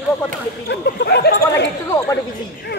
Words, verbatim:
Kau kau tak boleh pilih. Kau lagi teruk pada biji.